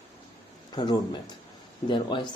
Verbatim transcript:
roadmap. Their